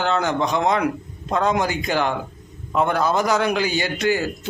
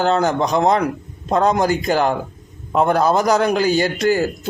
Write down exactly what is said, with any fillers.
பகவான் பராமரிக்கிறார். அவர் அவதாரங்களை ஏற்று